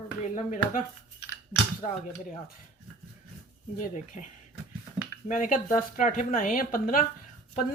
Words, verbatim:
बेलन मेरा ना दूसरा आ गया मेरे हाथ। ये देखें, मैंने कहा दस पराठे बनाए हैं, पंद्रह